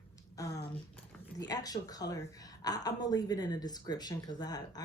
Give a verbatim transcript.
Um, the actual color, I, I'm gonna leave it in the description because I, I